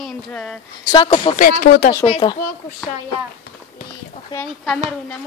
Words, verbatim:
Svako po pet puta šuta. Svako po pet pokušaja i okrenuti kameru.